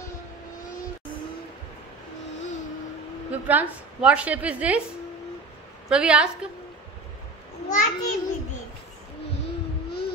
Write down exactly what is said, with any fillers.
Viprans, what shape is this? Pravi, ask. What shape is this?